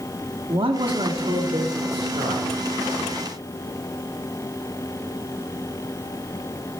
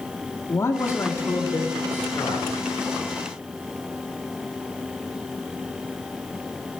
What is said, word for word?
Why wasn't I told this?